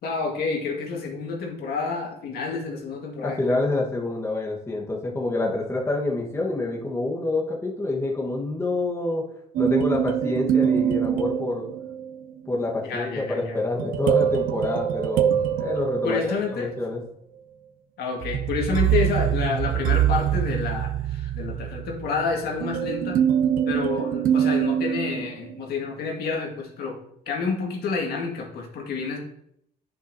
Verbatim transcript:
Ah, ok, creo que es la segunda temporada, finales de la segunda A temporada. finales de la segunda, bueno, sí. Entonces como que la tercera estaba en emisión y me vi como uno o dos capítulos y dije como no, no tengo la paciencia ni, ni el amor por, por la Ya, ya, paciencia ya, para ya. esperarme toda la temporada, pero eh, lo retomaré, como Curiosamente, mencionas. ah, ok, curiosamente esa, la, la primera parte de la, de la tercera temporada es algo más lenta, pero, o sea, no tiene, no tiene, no tiene pierde, pues, pero cambia un poquito la dinámica, pues, porque vienes